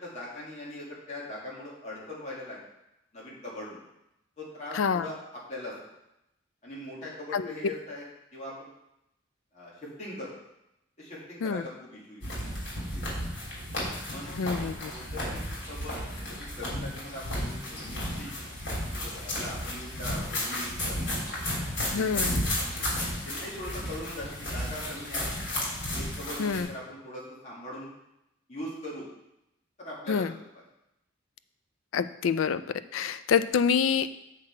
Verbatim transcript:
डागांनी आणि अगर त्या डागामुळे अडचण व्हायला लागली नवीन कबड, तो त्रास हां, थोडा आपल्याला होतो. आणि मोठ्या कबडचं अगदी. हे आहे जेव्हा आपण शिफ्टिंग करतो, ते शिफ्टिंग हं. करायला खूप इश्यू येतो. म्हणून हं, हं, हं. छोट्या कबड जशी कमी लागेल आपण मिक्सी, आता आपण use करा, पूर्वी use करा. हं, तिथेही थोडंसं कळून जातं की जागा कमी आहे. एक कबडमध्ये हं, जर आपण थोडंसं सांभाळून यूज करू, तर आपल्याला हं. खूप फायदा. अगदी बरोबर. तर तुम्ही